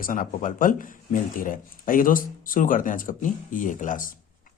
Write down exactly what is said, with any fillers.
आपको पल पल मिलती रहे। आइए दोस्त शुरू करते हैं आज की अपनी ये क्लास।